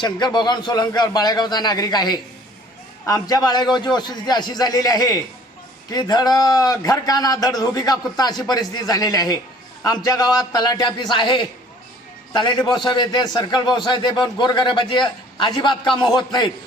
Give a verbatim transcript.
शंकर भगवान सोलंकर बाळेगावचा नागरिक आहे. आमच्या बाळेगावची वस्तुस्थिती अशी झालेली आहे की धड घर का ना धड धोबी का कुत्ता अशी परिस्थिती झालेली आहे. आमच्या गावात तलाठी ऑफिस आहे, तलाठी भाऊसाहेब येते, सर्कल भाऊसाहेब येते, पण गोरगरिबाची अजिबात कामं होत नाहीत.